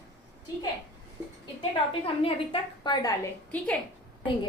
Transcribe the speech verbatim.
ठीक है, इतने टॉपिक हमने अभी तक पढ़ डाले। ठीक है,